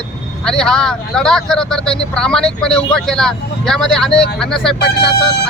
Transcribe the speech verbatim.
आणि हा लढा खरं तर त्यांनी प्रामाणिकपणे उभा केला. यामध्ये अनेक अण्णासाहेब पाटील असेल,